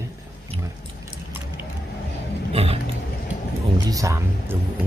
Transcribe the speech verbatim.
องค์ที่สาม